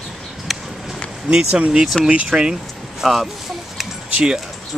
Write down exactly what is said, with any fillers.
Need some need some leash training. Uh, she